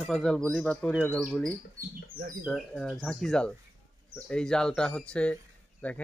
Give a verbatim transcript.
চাপা জাল বলি বা তরিয়া জাল বলি, ঝাঁকি জাল। এই জালটা হচ্ছে